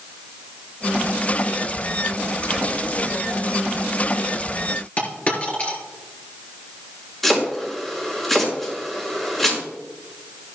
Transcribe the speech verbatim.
(no speech)